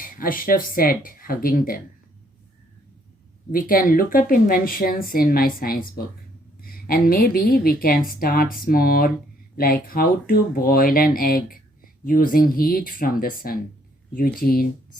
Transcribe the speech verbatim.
Ashraf said, hugging them. We can look up inventions in my science book. And maybe we can start small, like how to boil an egg using heat from the sun. Eugene